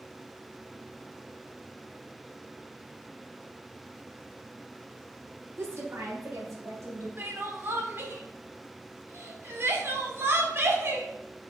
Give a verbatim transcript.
This defiance against what they do. They don't love me.